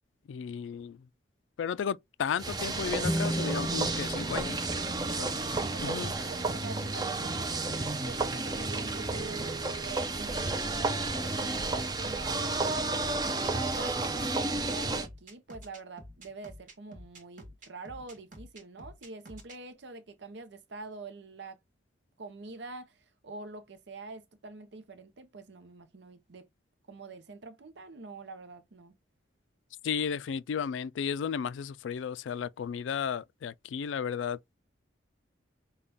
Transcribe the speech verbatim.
Y... Pero no tengo tanto tiempo viviendo acá, digamos que cinco años. Ujú. Y aquí, pues la verdad debe de ser como muy raro o difícil, ¿no? Si el simple hecho de que cambias de estado, el- la comida o lo que sea es totalmente diferente, pues no me imagino de como del centro a punta, no, la verdad no. Sí, definitivamente, y es donde más he sufrido, o sea, la comida de aquí, la verdad,